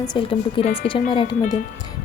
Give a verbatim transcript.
Welcome to किराज kitchen मराठीमध्ये.